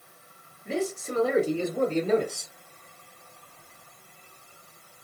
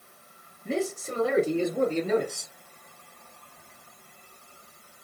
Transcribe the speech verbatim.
This similarity is worthy of notice.